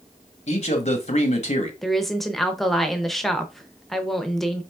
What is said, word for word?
Each of the three materials. There isn't an alkali in the shop. I won't endanger.